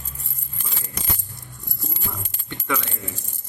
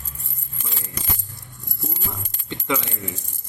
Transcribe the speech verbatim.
पूर्ण पित्तळ आहे.